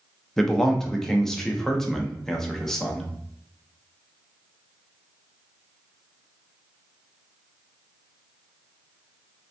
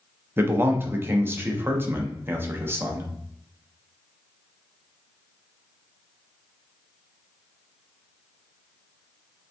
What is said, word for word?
"They belong to the king's chief herdsman," answered his son.